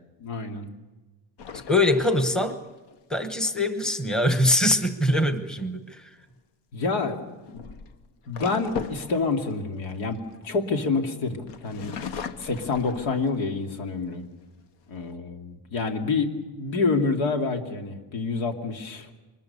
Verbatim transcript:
Aynen. Öyle kalırsan belki isteyebilirsin ya. Ölümsüzlük bilemedim şimdi. Ya ben istemem sanırım ya. Yani çok yaşamak isterim. Yani seksen doksan yıl ya insan ömrü. Ee, Yani bir bir ömür daha belki, yani bir yüz altmış